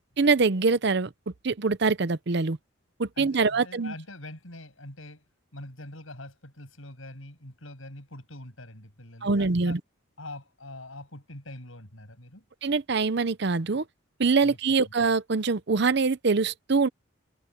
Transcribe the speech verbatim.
పుట్టిన దగ్గర తర్వా పుట్టి పుడతారు కదా పిల్లలు. పుట్టిన అంటే తర్వాత పుట్టిన నుంచి అంటే వెంటనే అంటే మనకు జనరల్‌గా హాస్పిటల్స్‌లో గాని, ఇంట్లో గాని పుడుతూ ఉంటారండి పిల్లలు. అవునండి. అట్లా అవును. ఆహ్, ఆహ్, ఆ పుట్టిన టైంలో అంటున్నారా మీరు? పుట్టిన టైం అని కాదు. పిల్లలకి హ్మ్. ఒక కొంచెం ఊహ అనేది తెలుస్తూ